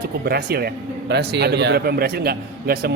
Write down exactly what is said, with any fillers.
cukup berhasil ya. Berhasil. Ada beberapa ya. yang berhasil, nggak nggak semua